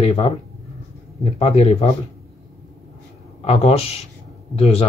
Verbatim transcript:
dérivable, n'est pas dérivable à gauche deux a